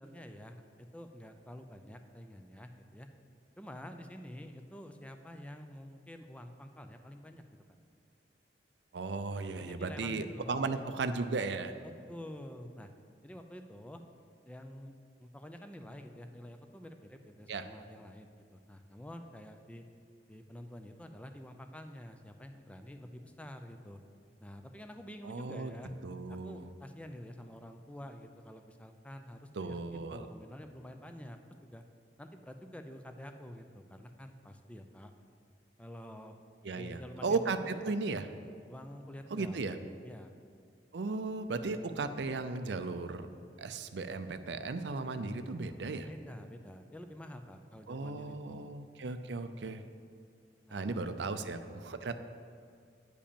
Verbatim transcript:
Sebenarnya ya, itu nggak terlalu banyak saingannya gitu ya. Cuma di sini itu siapa yang mungkin uang pangkalnya paling banyak gitu, Kak. Oh, iya iya, Jadi berarti rela gitu. memang menentukan juga ya? Betul. Nah, jadi waktu itu yang pokoknya kan nilai gitu ya, nilai aku tuh mirip-mirip gitu ya sama Ya. yang lain gitu. Nah, namun kayak di di penentuannya itu adalah di uang pangkalnya, siapa yang berani lebih besar gitu. Nah, tapi kan aku bingung juga Oh, ya, gitu. aku kasihan gitu ya sama orang tua gitu kalau misalkan harus bayar segitu, Betul. nominalnya lumayan banyak, terus juga nanti berat juga di U-K-T aku gitu, karena kan pasti ya, Kak, kalau Iya iya. tinggal Oh, mandiri U-K-T itu tuh ini ya? uang kuliah Oh, tinggal. gitu ya? Iya. Oh, berarti U-K-T yang jalur S-B-M-P-T-N sama mandiri itu beda ya? Beda beda, dia lebih mahal, Kak, kalau jalur mandiri itu. Oh, oke oke oke. Nah, ini baru tahu sih aku.